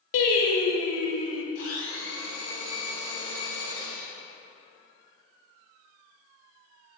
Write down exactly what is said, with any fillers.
(no speech)